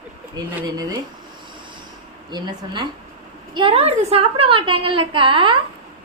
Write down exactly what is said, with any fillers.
என்னது என்னது என்ன சொன்ன? யாராவது சாப்பிட மாட்டாங்கல்லக்கா?